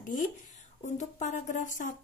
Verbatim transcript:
Jadi untuk paragraf satu